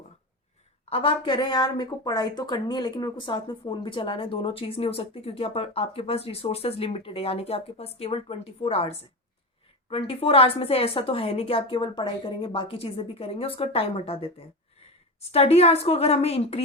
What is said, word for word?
अब आप कह रहे हैं यार मेरे को पढ़ाई तो करनी है लेकिन मेरे को साथ में फ़ोन भी चलाना है, दोनों चीज़ नहीं हो सकती क्योंकि आप, आपके पास रिसोर्सेज लिमिटेड है, यानी कि आपके पास केवल ट्वेंटी फोर आवर्स है। ट्वेंटी फोर आवर्स में से ऐसा तो है नहीं कि आप केवल पढ़ाई करेंगे, बाकी चीज़ें भी करेंगे, उसका टाइम हटा देते हैं। स्टडी आवर्स को अगर हमें इंक्रीज